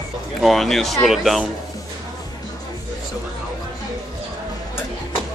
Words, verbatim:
Oh, I need to sweat it down.